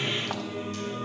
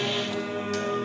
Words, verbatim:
(no speech)